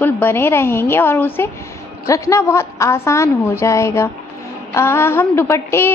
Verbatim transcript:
बिल्कुल बने रहेंगे और उसे रखना बहुत आसान हो जाएगा। आ, हम दुपट्टे